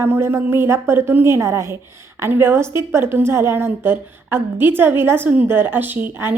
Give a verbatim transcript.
त्यामुळे मग मी हिला परतून घेणार आहे आणि व्यवस्थित परतून झाल्यानंतर अगदी चवीला सुंदर अशी आणि